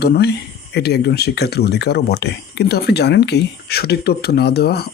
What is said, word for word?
নয়, এটি একজন শিক্ষার্থীর অধিকারও বটে। কিন্তু আপনি জানেন কি, সঠিক তথ্য না দেওয়া